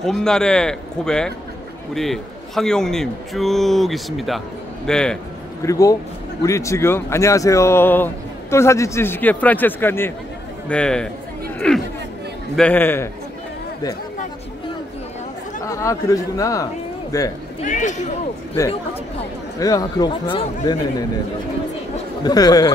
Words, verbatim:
봄날의 고백 우리 황희용님 쭉 있습니다. 네, 그리고 우리 지금 안녕하세요. 또 사진 찍으시기에 프란체스카님. 네. 네. 네. 아, 그러시구나. 네. 유튜브로 비디오 같이 봐요. 아, 그렇구나. 네네네네. 네.